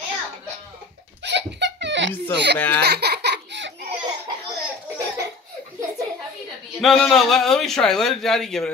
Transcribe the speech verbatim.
You're so bad. No, no, no. Let, let me try. Let Daddy give it.